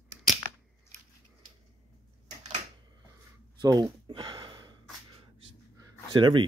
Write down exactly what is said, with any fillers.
So, said every